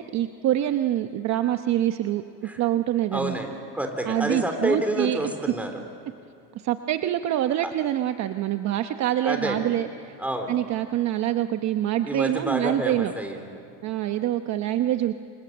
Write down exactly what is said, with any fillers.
ఈ Korean drama సీరీసులు ఇట్లా ఉంటున్నాయి గదా! అవునండి. కొత్తగా. అది అది సబ్‌టైటిల్‌లో చూసి చూస్తున్నారు. సబ్‌టైటిల్‌లో కూడా అ వదలట్లేదనమాట. అది మనకు భాష కాదులే, అదే. రాదులే అవును. అని కాకుండా అలాగ ఒకటి ఈ మధ్య 'మాడ్రెయినో, బాగా మ్యాండ్రెయినో' ఫేమస్ అయ్యింది. ఆ! ఏదో ఒక లాంగ్వేజ్ ఉం